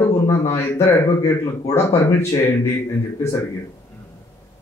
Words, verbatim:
ఉన్న నా ఇద్దరు అడ్వకేట్లకు కూడా పర్మిట్ చేయండి అని చెప్పేసి అడిగారు.